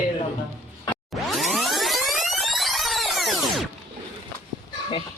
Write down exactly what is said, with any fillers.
(no speech)